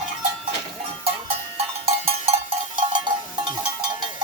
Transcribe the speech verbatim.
(no speech)